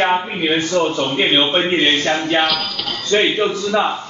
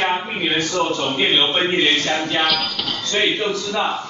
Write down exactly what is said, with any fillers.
加病原的时候，总电流分裂的相加，所以就知道